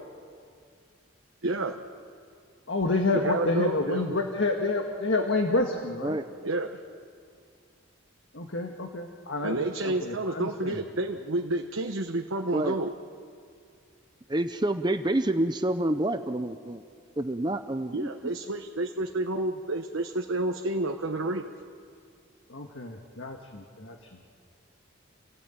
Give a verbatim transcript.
Yeah. Oh, they had yeah, they, had Wayne, they had they had they had Wayne Gretzky, right? Yeah. Okay, okay. I and they changed okay. colors. Don't forget, they we, the Kings used to be purple right. and gold. They still they basically silver and black for the most part. If it's not, I mean, yeah, they switched they switched their whole they they switched their whole scheme up because of the Rangers. Okay, got you, got you.